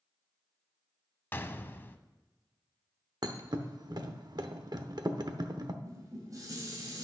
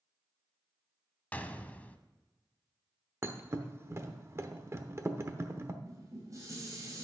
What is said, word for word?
(no speech)